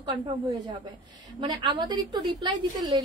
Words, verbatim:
Confirm হয়ে যাবে। মানে আমাদের একটু রিপ্লাই দিতে